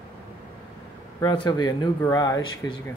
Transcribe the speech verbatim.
relatively a new garage, because you can